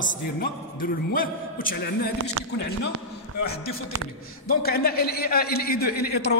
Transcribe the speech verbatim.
ديالنا نديروا الموان وتشعل عندنا هذه باش كيكون عندنا واحد ديفو تكنيك. دونك عندنا ال اي ال اي دو ال اي ثلاثة